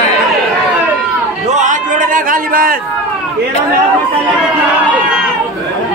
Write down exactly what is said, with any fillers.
दो हाथ जोड़ेगा खाली बस।